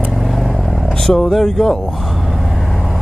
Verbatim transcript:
So there you go.